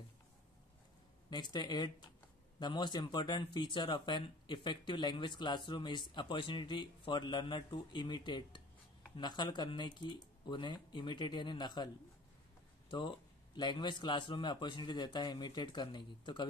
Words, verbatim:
Next eight. The most important feature of an effective language classroom is opportunity for learner to imitate. नकल करने की उन्हें imitate यानी नकल, तो लैंग्वेज क्लासरूम में अपॉर्चुनिटी देता है इमिटेट करने की। तो कभी